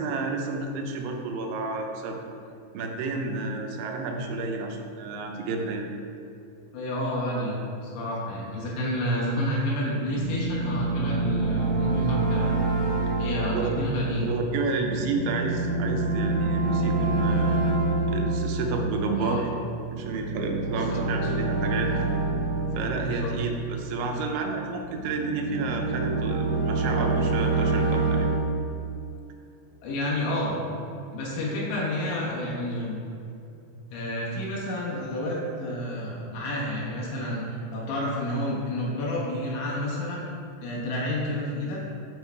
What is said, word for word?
أنا لسه ما حددتش برضه الوضع بسبب ماديًا سعرها مش قليل عشان تجيبها يعني. هي آه غالية الصراحة يعني، إذا كان إذا كنت هتجيبها للPlayStation أو هتجيبها للكمبيوتر بتاعك، هي لو الاتنين غاليين. لو هتجيبها للPC أنت عايز عايز يعني الPC يكون الس setup جبار عشان يتح تقدر تلعب عليها حاجات، فلأ هي بالضبط. تقيلة، بس مع ز مع الوقت ممكن تلاقي الدنيا فيها خدت مشاع أكبر شوية انتشرت أكتر يعني. يعني آه، بس الفكرة إن هي يعني آآ في مثلًا أدوات معاها، يعني مثلًا لو تعرف إن هو النضارة بييجي معاها مثلًا آآ دراعين كده في إيدك